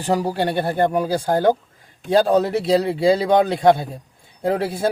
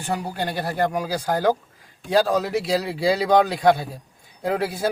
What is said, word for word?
কণ্ডিশ্যনবোৰ কেনেকৈ থাকে আপোনালোকে চাই লওক। ইয়াত অলৰেডি গেৰ গেৰ লিভাৰত লিখা থাকে, এইটো দেখিছে